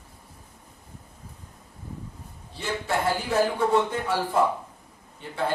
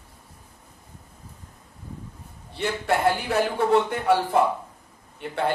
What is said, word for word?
ये पहली वैल्यू को बोलते हैं अल्फा, ये पहली